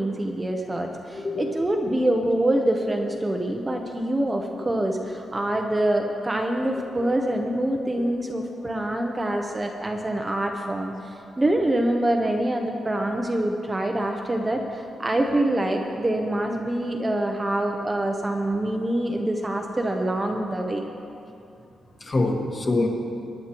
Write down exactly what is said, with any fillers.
serious hurts. It would be a whole different story, but you, of course, are the kind of person who thinks of prank as, a, as an art form. Do you remember any other pranks you tried after that? I feel like there must be uh, have uh, some mini disaster along the way. Oh, soon.